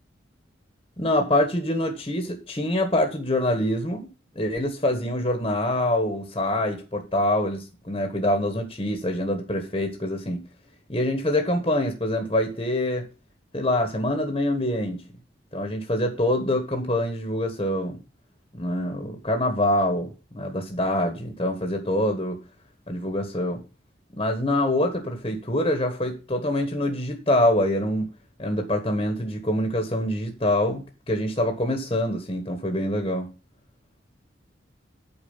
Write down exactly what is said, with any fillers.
Não, a parte de notícia, tinha a parte do jornalismo, eles faziam jornal, site, portal, eles, né, cuidavam das notícias, agenda do prefeito, coisas assim. E a gente fazia campanhas, por exemplo, vai ter, sei lá, Semana do Meio Ambiente. Então a gente fazia toda a campanha de divulgação, né, o carnaval, né, da cidade, então fazia toda a divulgação. Mas na outra prefeitura já foi totalmente no digital, aí era um era um departamento de comunicação digital que a gente estava começando, assim, então foi bem legal.